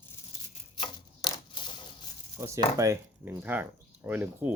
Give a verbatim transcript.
ก็เสียบไปหนึ่งข้างเอาไว้หนึ่งคู่